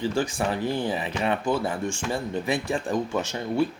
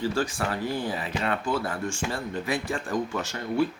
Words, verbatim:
Frida qui s'en vient à grands pas dans deux semaines, le vingt-quatre août prochain. Oui,